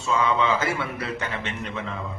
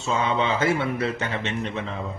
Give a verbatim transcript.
स्वाहाबा हरि मंदिर तह बिन बनावा।